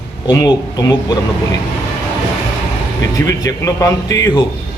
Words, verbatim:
অমুক তমুক করে আমরা বলি। পৃথিবীর যে কোনো প্রান্তেই হোক